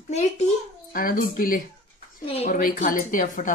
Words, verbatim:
मेरी टी। दूध पी ले और वही खा लेते हैं फटाफट।